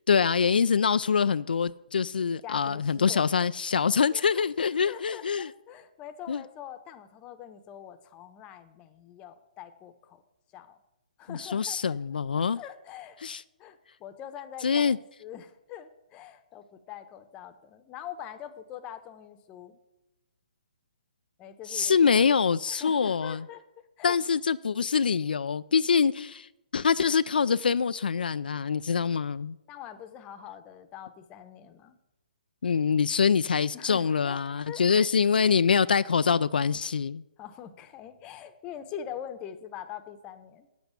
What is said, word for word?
对啊，也因此闹出了很多就是呃很多小三小三没错没错，但我偷偷跟你说，我从来没有戴过口罩。你说什么？我就算在公司都不戴口罩的，然后我本来就不做大众运输。欸、这 是, 是没有错但是这不是理由，毕竟他就是靠着飞沫传染的啊，你知道吗？但我还不是好好的到第三年吗？嗯，你所以你才中了啊绝对是因为你没有戴口罩的关系。OK， 运气的问题是吧？到第三年